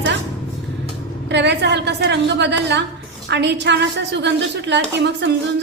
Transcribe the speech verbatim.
रव्याचा हलकासा रंग बदलला आणि छान असा सुगंध सुटला की मग समजून